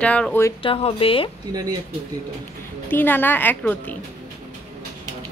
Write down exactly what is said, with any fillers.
এটার ওয়েটটা হবে তিন আনা এক রতি